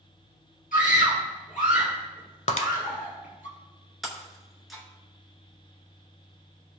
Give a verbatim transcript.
(no speech)